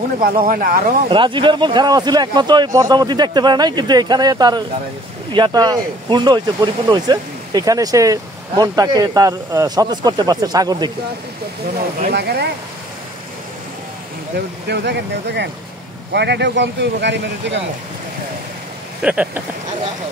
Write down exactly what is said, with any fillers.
ভালো হয় না। আরো রাজীবের মন খারাপ ছিল একমাত্র ওই পর্দাবতী দেখতে পারে নাই, কিন্তু এখানে তার ইয়াটা পূর্ণ হয়েছে, পরিপূর্ণ হয়েছে। এখানে সে মনটাকে তার সতেজ করতে পারছে সাগর দেখে। কয়টা ঢেউ কম তুই গাড়ি মেরে